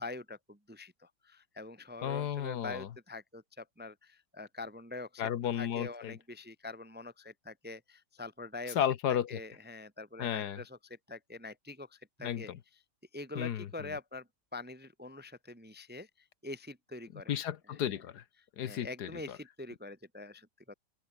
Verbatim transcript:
বায়ুটা খুব দূষিত। এবং শহর অঞ্চলের ও! বায়ুতে থাকে হচ্ছে আপনার আ কার্বন ডাই অক্সাইড তো কার্বন থাকে অনেক মনোক্সাইড। বেশি, কার্বন মনোক্সাইড থাকে, সালফার ডাই অক্সাইড সালফারও থাকে, থাকে। হ্যাঁ, তারপরে হ্যাঁ। নাইট্রাস অক্সাইড থাকে, নাইট্রিক অক্সাইড থাকে। একদম। এ এগুলা হুম, কি করে হুম। আপনার পানির অণুর সাথে মিশে এসিড তৈরি করে। বিষাক্ত হ্যাঁ, তৈরি করে। হ্যাঁ, এসিড তৈরি একদমই করে। এসিড তৈরি করে যেটা সত্যি কথা।